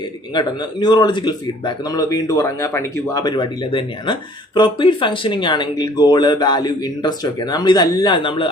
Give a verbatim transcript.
ആയിരിക്കും കേട്ടോ. Neurological feedback, നമ്മൾ വീണ്ടും ഉറങ്ങുക, പണിക്ക് പോകുക, ആ പരിപാടിയിൽ അത് തന്നെയാണ്. പ്രൊപ്പീഡ് ഫംഗ്ഷനിങ് ആണെങ്കിൽ ഗോള്, വാല്യൂ, ഇൻട്രസ്റ്റ് ഒക്കെയാണ്. നമ്മൾ ഇതല്ല നമ്മൾ